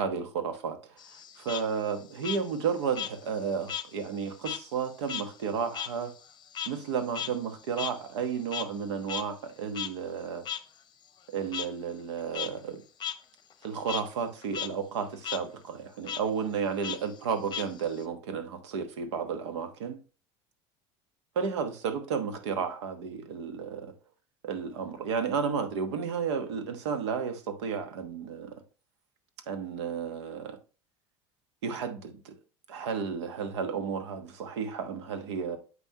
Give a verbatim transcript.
هذه الخرافات. فهي مجرد آه، يعني قصة تم اختراعها مثل ما تم اختراع أي نوع من أنواع ال ال ال ال الخرافات في الأوقات السابقة، يعني أو إنه يعني ال- البروباغندا اللي ممكن إنها تصير في بعض الأماكن. فلهذا السبب تم اختراع هذه ال- الأمر. يعني أنا ما أدري، وبالنهاية الإنسان لا يستطيع أن أن يحدد هل هل هالأمور هذه صحيحة أم هل هي